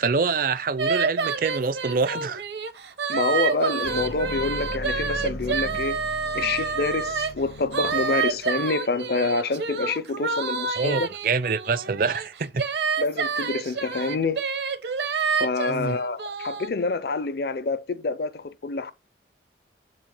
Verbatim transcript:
فاللي هو حولوا العلم كامل اصلا لوحده. ما هو بقى الموضوع بيقول لك يعني في مثل بيقول لك ايه، الشيف دارس والطباخ ممارس، فاهمني؟ فانت عشان تبقى شيف وتوصل للمستوى ده جامد المثل ده. لازم تدرس، انت فاهمني؟ فحبيت ان انا اتعلم يعني، بقى بتبدأ بقى تاخد كل